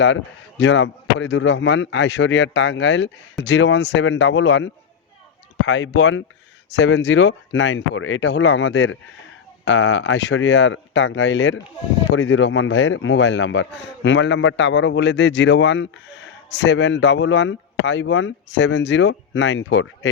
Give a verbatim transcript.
জনাব Faridur Rahman, আইশ্বরিয়া, Tangail. Zero one seven double one five one seven zero nine four. এটা হলো আমাদের আইশ্বরিয়ার টাঙ্গাইলের ফরিদুর রহমান ভাইয়ের মোবাইল নাম্বার। মোবাইল নাম্বারটা আবারও বলে দিই, zero one seven double one five one seven zero nine four.